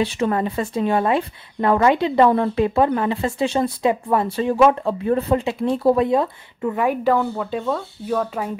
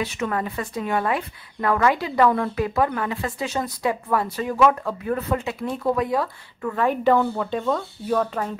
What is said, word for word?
to manifest in your life. Now write it down on paper. Manifestation step one. So you got a beautiful technique over here to write down whatever you are trying to